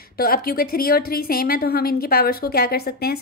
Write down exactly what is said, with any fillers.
तो अब क्योंकि थ्री और थ्री सेम है तो हम इनकी पावर्स को क्या कर सकते हैं,